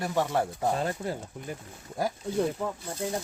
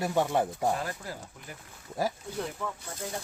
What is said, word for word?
പറില്ല അത് കേട്ടോ.